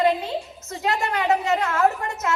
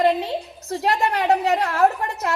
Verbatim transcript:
Sujatha madam గారు, ఆవిడ కూడా